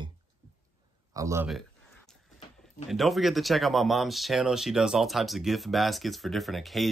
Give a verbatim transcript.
I love it. And don't forget to check out my mom's channel. She does all types of gift baskets for different occasions.